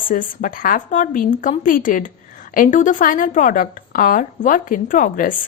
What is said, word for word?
but have not been completed into the final product are work in progress.